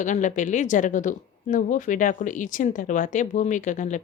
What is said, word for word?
గగన్ల పెళ్ళి జరగదు. నువ్వు విడాకులు ఇచ్చిన తర్వాతే భూమి గగన్ల